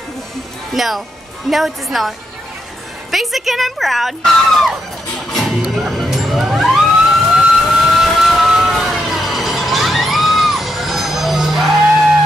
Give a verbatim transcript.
No. No, it does not. Basic and I'm proud.